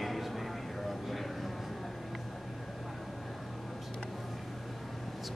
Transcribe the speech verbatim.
maybe, or up there.